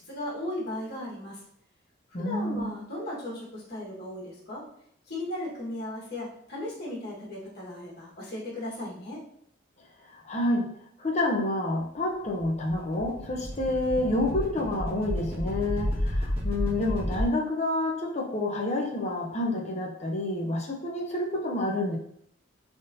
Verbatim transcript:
質が多い場合があります。普段うーん。はどんな朝食スタイルが多いですか？気になる組み合わせや試してみたい食べ方があれば教えてくださいね。はい。普段はパンと卵、そしてヨーグルトが多いですね。うん、でも大学がちょっとこう早い日はパンだけだったり、和食にすることもあるんで